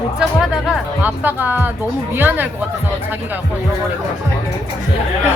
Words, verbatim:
먹자고 하다가 아빠가 너무 미안해할 것 같아서 자기가 여권 잃어버리고